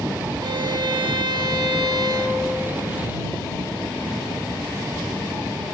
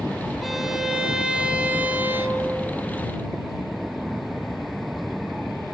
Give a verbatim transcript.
(no speech)